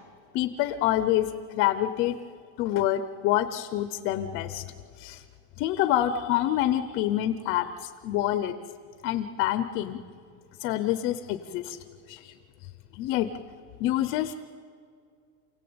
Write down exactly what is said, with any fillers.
People always gravitate toward what suits them best. Think about how many payment apps, wallets, and banking services exist. Yet, users